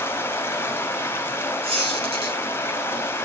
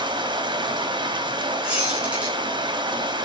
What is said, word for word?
(no speech)